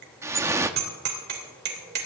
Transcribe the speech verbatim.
(no speech)